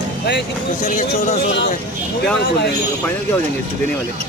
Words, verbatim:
तो सर ये चौदह सौ रुपये क्या बोल रहे हैं, फाइनल क्या हो जाएंगे इससे देने वाले?